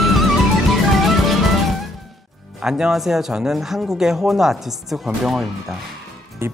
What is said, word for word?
안녕하세요. 저는 한국의 호너 아티스트 권병호입니다.